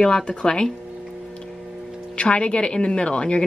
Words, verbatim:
feel out the clay. Try to get it in the middle, and you're gonna